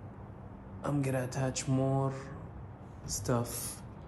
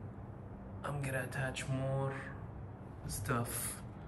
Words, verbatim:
I'm gonna attach more stuff